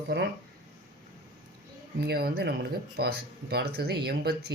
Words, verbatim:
அப்புறம் இங்கே வந்து நம்மளுக்கு பாஸ். இப்போ அடுத்தது எண்பத்தி